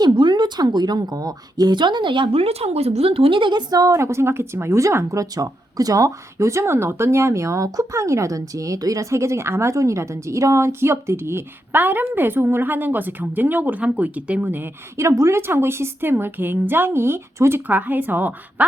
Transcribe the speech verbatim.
물류창고 이런 거 예전에는 야 물류창고에서 무슨 돈이 되겠어 라고 생각했지만 요즘 안 그렇죠. 그죠? 요즘은 어떻냐면 쿠팡이라든지 또 이런 세계적인 아마존이라든지 이런 기업들이 빠른 배송을 하는 것을 경쟁력으로 삼고 있기 때문에 이런 물류창고의 시스템을 굉장히 조직화해서